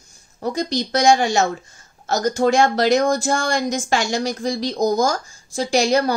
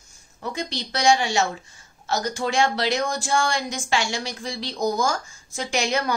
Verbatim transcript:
Okay, people are allowed. अगर थोड़े आप बड़े हो जाओ and this pandemic will be over, so tell your mom